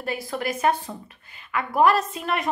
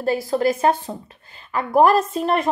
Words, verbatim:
daí sobre esse assunto. Agora sim nós